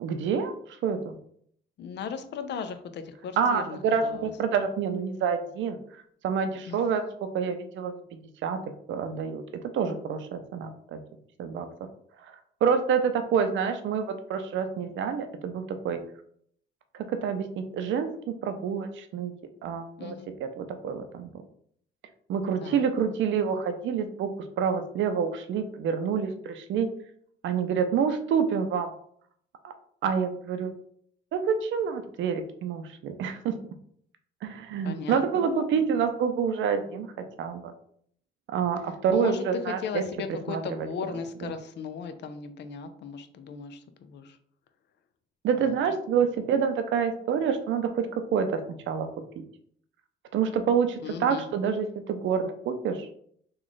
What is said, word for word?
Где? Что это? На распродажах вот этих А, на квартирных, когда гаражных у вас. распродажах. Не, ну не за один. Самое Мгм. дешевое, сколько я видела, за пятьдесят их э, отдают. Это тоже хорошая цена, кстати, пятьдесят баксов. Просто это такой, знаешь, мы вот в прошлый раз не взяли. Это был такой, как это объяснить, женский прогулочный, а, М. велосипед. Вот такой вот он был. Мы крутили Так. крутили его, ходили сбоку, справа, слева, ушли, вернулись, пришли. Они говорят: "Мы уступим вам". А а я говорю: "Да зачем нам этот велик?" И мы ушли. Надо было Понятно. купить, у нас был бы уже один хотя бы. А, а Ну, второй может, уже, ты знаешь, хотела легче себе какой-то присматривать к горный, велосипеду. скоростной, там непонятно. Может, ты думаешь, что ты будешь Да ты на знаешь, этом. с велосипедом такая история, что надо хоть какой-то сначала купить. Потому что получится так, Мгм. что даже если ты горный купишь